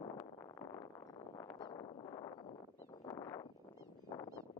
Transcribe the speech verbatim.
(no speech)